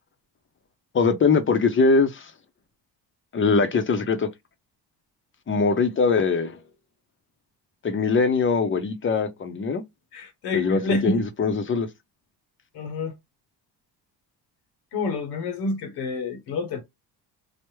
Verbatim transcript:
O depende, porque si es, la- aquí está el secreto, morrita de Tecmilenio, güerita, con dinero, te De llevas un Milenio. tianguis por unos azules. Ajá. Como los memes esos que te, que luego te